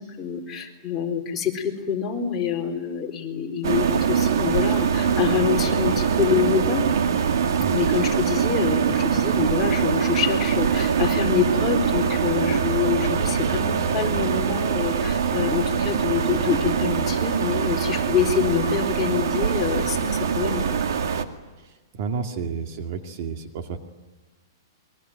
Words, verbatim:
que, heu, que c'est très prenant et heu et et ils m'invitent aussi, ben voilà, à ralentir un petit peu le le pas. Mais comme je te disais, heu, comme je te disais, bon voilà, je je cherche, heu, à faire mes preuves donc heu, je aujourd'hui c'est vraiment pas le moment, heu heu, en tout cas de de de de ralentir, mais si je pouvais essayer de me réorganiser, heu, ça ça pourrait m'aider. Ah non, c'est c'est vrai que c'est c'est pas fa